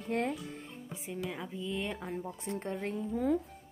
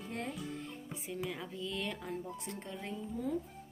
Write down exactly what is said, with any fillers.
है, इसे मैं अभी अनबॉक्सिंग कर रही हूँ।